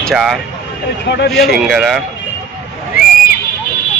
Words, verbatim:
চা, সিঙ্গারা,